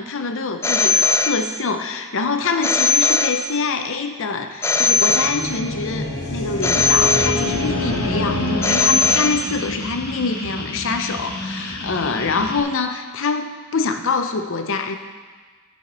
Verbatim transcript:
他们都有自己的特性，然后他们其实是被 C I A 的，就是国家安全局的那个领导，他其实秘密培养的，就是他们他们四个是他秘密培养的杀手，呃，然后呢，他不想告诉国家。